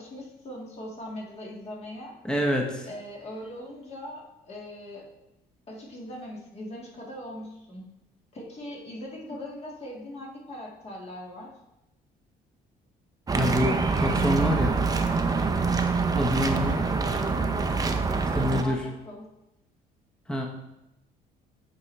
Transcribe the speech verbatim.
alışmışsın sosyal medyada izlemeye. Evet. Ee, öyle olunca e, açıp izlememişsin, izlemiş kadar olmuşsun. Peki izlediğin kadarıyla sevdiğin hangi karakterler var? Ya bu patron var ya. Adını işte müdür. Michael. Ha.